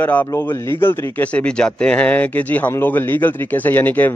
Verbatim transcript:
अगर आप लोग लीगल तरीके से भी जाते हैं कि जी हम लोग लीगल तरीके से यानी कि